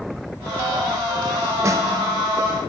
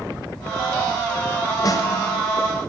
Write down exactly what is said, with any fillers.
(no speech)